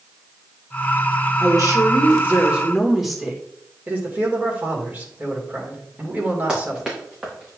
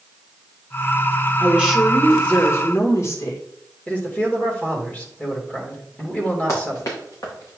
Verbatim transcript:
I assure you, there is no mistake. It is the field of our fathers, they would have cried, and we will not sell it.